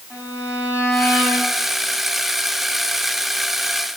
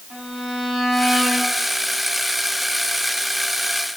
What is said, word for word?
(no speech)